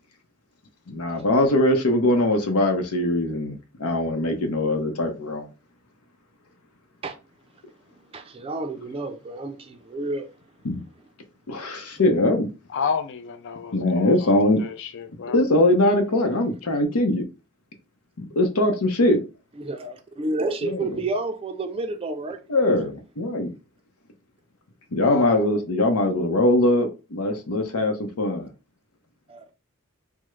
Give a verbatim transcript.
Nah, but all the real shit was going on with Survivor Series, and I don't want to make it no other type of wrong. Shit, I don't even know, bro. I'm keeping it real. Shit, I'm, I don't even know what's man, going on only, with that shit, bro. It's only nine o'clock. I'm trying to kick you. Let's talk some shit. Yeah, that shit gonna be on for a little minute though, right? Yeah, right. Y'all might as well, y'all might as well roll up. Let's let's have some fun.